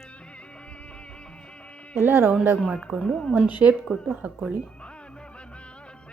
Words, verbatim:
ಎಲ್ಲ ರೌಂಡಾಗಿ ಮಾಡಿಕೊಂಡು ಒಂದು ಶೇಪ್ ಕೊಟ್ಟು ಹಾಕ್ಕೊಳ್ಳಿ.